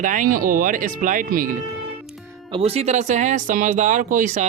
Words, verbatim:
Dying over स्प्लाइट मील। अब उसी तरह से है समझदार को इशारा